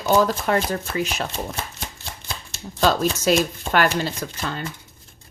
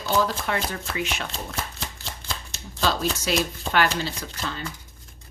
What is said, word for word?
all the cards are pre-shuffled. I thought we'd save five minutes of time.